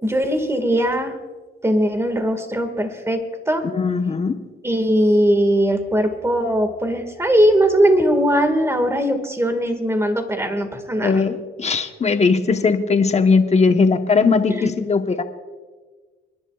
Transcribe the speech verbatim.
Yo elegiría tener el rostro perfecto Ujú. y el cuerpo, pues ahí más o menos igual. Ahora hay opciones, si me mando a operar, no pasa nada. Eh, me diste el pensamiento. Yo dije, la cara es más difícil de operar.